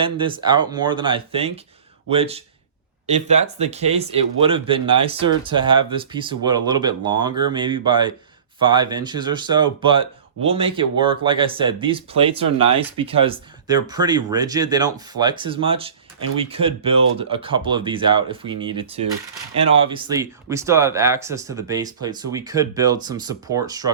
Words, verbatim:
extend this out more than I think, which if that's the case, it would have been nicer to have this piece of wood a little bit longer, maybe by five inches or so, but we'll make it work. Like I said, these plates are nice because they're pretty rigid. They don't flex as much, and we could build a couple of these out if we needed to. And obviously, we still have access to the base plate, so we could build some support structure